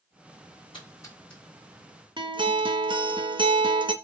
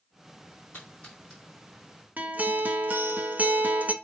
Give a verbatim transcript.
(no speech)